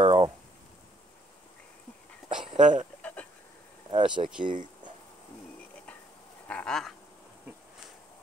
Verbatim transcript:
Girl. That's so cute. Yeah.